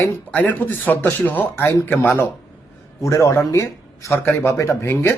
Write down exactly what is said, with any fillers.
আইন আইনের প্রতি শ্রদ্ধাশীল হও, আইনকে মানো। কোর্টের অর্ডার নিয়ে সরকারিভাবে এটা ভেঙে